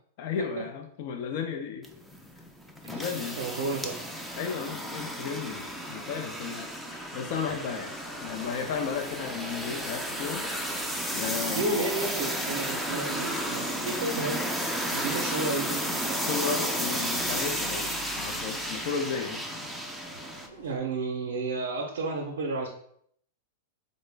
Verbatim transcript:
ايوه يا عم، هو اللازانيا دي ايه؟ جامد هو هو ده. ايوه مش جامد. فاهم بس بس انا بحبها يعني. لما هي فعلا بدات كده من المدرسه مشهورة ازاي؟ يعني هي أكتر واحدة بوبيلر